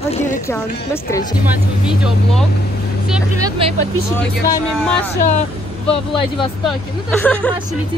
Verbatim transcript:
Океан. До встречи. Снимать видеоблог. Всем привет, мои подписчики. С вами Маша во Владивостоке. Ну, точнее, Маша летит.